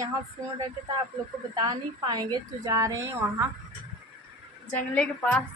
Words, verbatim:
यहाँ फ़ोन रखे तो आप लोग को बता नहीं पाएंगे, तो जा रहे हैं वहाँ जंगले के पास।